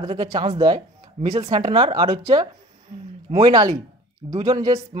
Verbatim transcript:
তাদেরকে চান্স দেয়। মিশেল স্যান্টানার আর হচ্ছে মঈন আলী দুজন যে